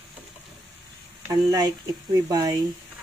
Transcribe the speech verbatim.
Unlike if we buy